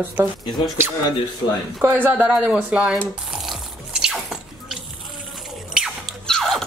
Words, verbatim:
I znaš kada radiš slime? Ko je za da radimo slime?